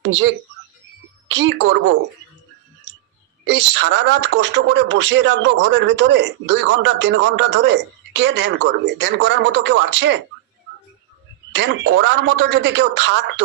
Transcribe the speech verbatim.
যে কি করব, এই সারা রাত কষ্ট করে বসিয়ে রাখবো ঘরের ভিতরে দুই ঘন্টা তিন ঘন্টা ধরে, কে ধ্যান করবে? ধ্যান করার মতো কেউ আছে? ধ্যান করার মতো যদি কেউ থাকতো